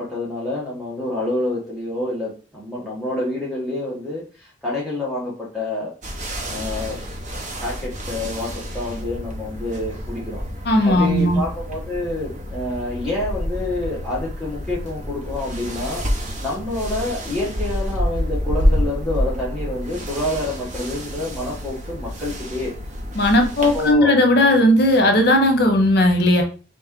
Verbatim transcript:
பட்டதுனால நம்ம வந்து ஒரு அலுவலகத்திலேயோ இல்லை நம்ம நம்மளோட வீடுகள்லேயே வந்து கடைகளில் வாங்கப்பட்ட பேக்கெட் வாட்டர்ஸ் தான் வந்து நம்ம வந்து குடிக்கிறோம். ஆமா, அப்படி ஆமா. பார்க்கும்போது அஹ், ஏன் வந்து அதுக்கு முக்கியத்துவம் கொடுக்குறோம் அப்படின்னா நம்மளோட இயற்கையான அமைந்த குளங்கள்ல இருந்து வர தண்ணீர் வந்து சுகாதாரமற்றதுங்கிற மனப்போக்கு மக்கள்கிட்டயே இருக்கு. அப்போ மனப்போக்குங்கிறத விட அது வந்து அதுதானங்க உண்மை இல்லையா?